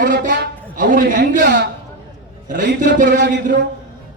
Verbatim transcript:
ಅವರು ಹೆಂಗ ರೈತರ ಪರವಾಗಿದ್ರು